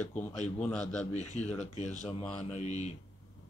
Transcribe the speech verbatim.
کوم عیبونه د بیخي زړه کې زمانوي